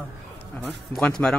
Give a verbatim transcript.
Bukan sembarang